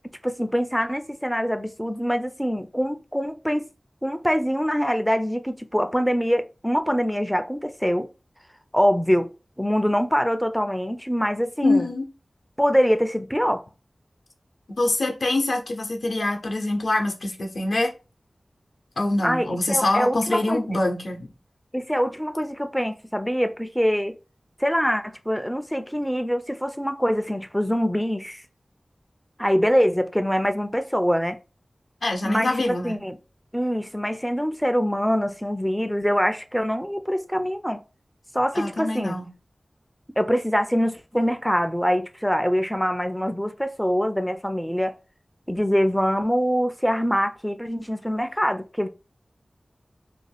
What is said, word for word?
tipo assim, pensar nesses cenários absurdos, mas assim, com, com, um pens- com um pezinho na realidade de que, tipo, a pandemia, uma pandemia já aconteceu, óbvio, o mundo não parou totalmente, mas assim, Uhum. poderia ter sido pior. Você pensa que você teria, por exemplo, armas para se defender? Ou não? Ai, Ou isso você é, é a só última construiria um coisa. bunker? Isso é a última coisa que eu penso, sabia? Porque, sei lá, tipo, eu não sei que nível, se fosse uma coisa assim, tipo, zumbis, aí beleza, porque não é mais uma pessoa, né? É, já nem tá Mas, tipo vivo, né? assim, isso, mas sendo um ser humano, assim, um vírus, eu acho que eu não ia por esse caminho, não. Só se, Ah, tipo também assim, não. eu precisasse ir no supermercado, aí, tipo, sei lá, eu ia chamar mais umas duas pessoas da minha família e dizer, vamos se armar aqui pra gente ir no supermercado, porque